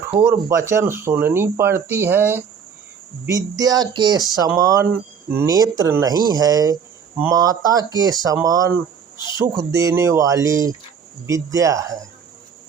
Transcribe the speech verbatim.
कठोर वचन सुननी पड़ती है। विद्या के समान नेत्र नहीं है, माता के समान सुख देने वाली विद्या है।